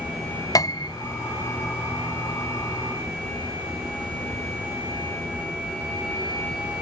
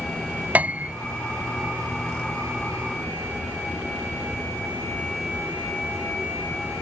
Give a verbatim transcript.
(no speech)